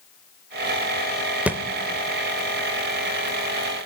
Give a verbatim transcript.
(no speech)